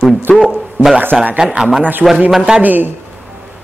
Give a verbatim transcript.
untuk melaksanakan amanah Suwardiman tadi.